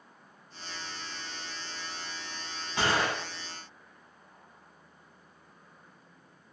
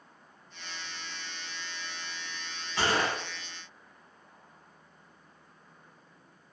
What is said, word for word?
(no speech)